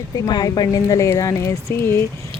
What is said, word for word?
అయితే కాయ పండిందా లేదా అనేసి